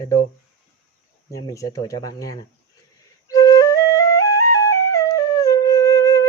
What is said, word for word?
Đô nha, mình sẽ thổi cho bạn nghe này.